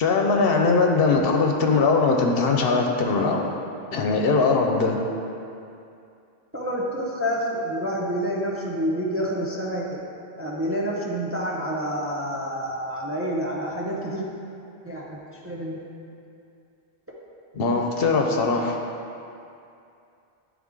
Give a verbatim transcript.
مش عارف انا يعني ايه مادة ما تاخدها في الترم الأول وما تمتحنش عليها في الترم الأول. يعني ايه القرف ده؟ هو التوس خاف الواحد بيلاقي نفسه بيجي آخر السنة، يعني بيلاقي نفسه بيمتحن على على إيه على حاجات كتير، يعني مش فاهم. ما هو بصراحة